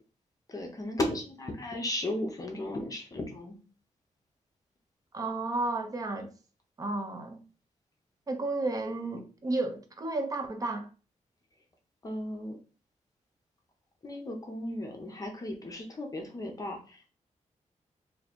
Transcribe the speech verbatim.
对，可能考试大概十五分钟、二十分钟。哦，这样子。哦，那公园有公园大不大？呃，那个公园还可以，不是特别特别大，